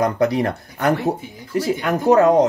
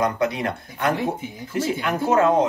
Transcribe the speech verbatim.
lampadina. Anco sì, sì, ancora oggi.